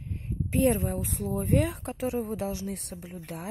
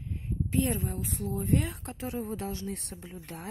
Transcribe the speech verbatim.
Первое условие, которое вы должны соблюдать.